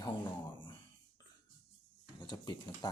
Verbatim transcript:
ห้องนอนเราจะปิดหน้าต่าง